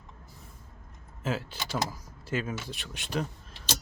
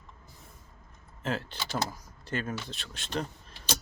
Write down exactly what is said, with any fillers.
Evet, tamam. Teybimiz de çalıştı.